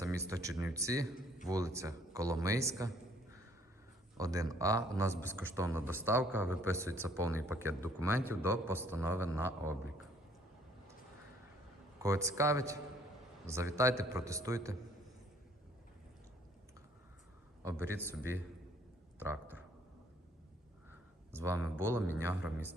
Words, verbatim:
Це місто Чернівці, вулиця Коломийська, один А. У нас безкоштовна доставка, виписується повний пакет документів до постанови на облік. Кого цікавить, завітайте, протестуйте, оберіть собі трактор. З вами було Мінягро, місто